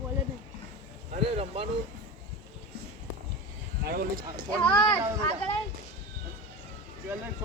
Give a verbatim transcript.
બોલે નહીં. અરે રમવાનું આયો લે આગળ